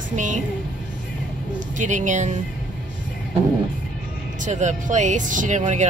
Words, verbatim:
It's me getting in to the place. She didn't want to get